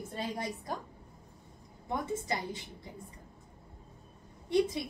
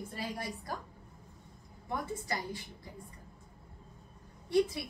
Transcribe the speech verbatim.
रहेगा इसका, बहुत ही स्टाइलिश लुक है इसका। ई थ्री